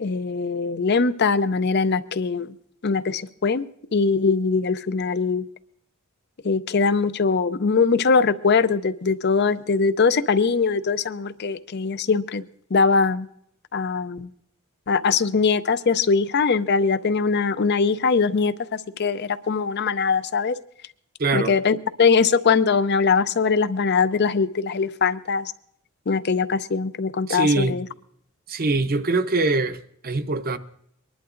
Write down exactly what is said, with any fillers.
eh, lenta la manera en la que, en la que se fue y al final eh, queda mucho, mu- mucho los recuerdos de, de todo, de, de todo ese cariño, de todo ese amor que, que ella siempre daba a, a, a sus nietas y a su hija. En realidad tenía una, una hija y dos nietas, así que era como una manada, ¿sabes? Me quedé Claro. pensando en eso cuando me hablaba sobre las manadas de las, de las elefantas en aquella ocasión que me contaba sobre Sí, eso. sí, yo creo que es importante.